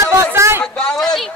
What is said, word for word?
Both sides.